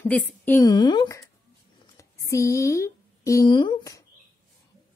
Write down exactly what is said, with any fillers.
this ink, see ink,